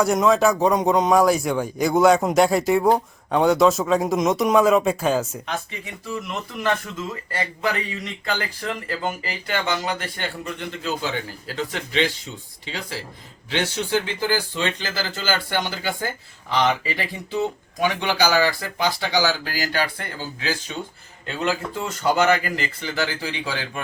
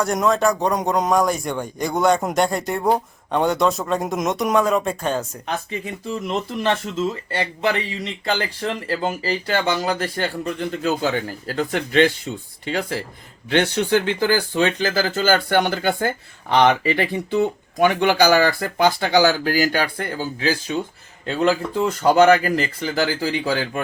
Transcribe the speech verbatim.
যে নয়টা গরম গরম মাল আইছে ভাই, এগুলো এখন দেখাইতে হইব, আমাদের দর্শকরা কিন্তু নতুন মালের অপেক্ষায় আছে। আজকে কিন্তু নতুন না, শুধু একবারে ইউনিক কালেকশন, এবং এইটা বাংলাদেশে এখন পর্যন্ত কেউ করে নাই। এটা হচ্ছে ড্রেস শুজ, ঠিক আছে? ড্রেস শুজের ভিতরে সোয়েট লেদারে চলে আসছে আমাদের কাছে, আর এটা কিন্তু অনেকগুলো কালার আসছে, পাঁচটা কালার ভেরিয়েন্ট আসছে, এবং ড্রেস শুজ এগুলো কিন্তু সবার আগে নেক্সট লেদারে তৈরি করে, এরপর